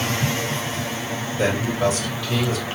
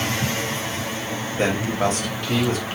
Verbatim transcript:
Then you must tease